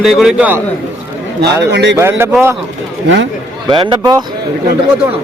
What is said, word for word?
വേണ്ടപ്പോ വേണ്ടപ്പോ വേണ്ടപ്പോ